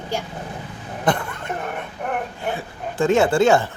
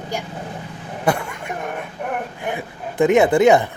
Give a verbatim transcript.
തെറിയാ തെറിയാ